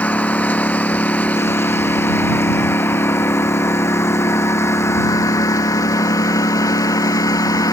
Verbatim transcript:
(no speech)